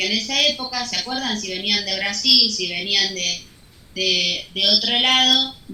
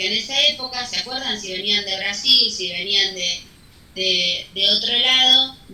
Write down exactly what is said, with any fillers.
En esa época, ¿se acuerdan? Si venían de Brasil, si venían de, de, de otro lado,